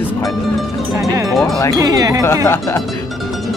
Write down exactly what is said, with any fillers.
It's quite a bit before, like.